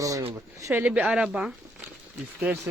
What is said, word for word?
Şöyle bir araba. İstersen